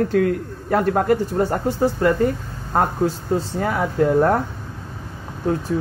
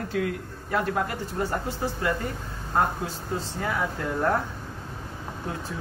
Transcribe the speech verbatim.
Di, yang dipakai tujuh belas Agustus berarti Agustusnya adalah tujuh